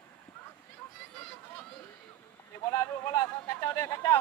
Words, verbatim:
Bola dulu, bola. Kacau dia, kacau.